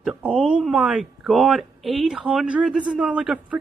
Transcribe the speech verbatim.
Oh my god, eight hundred? This is not like a freaking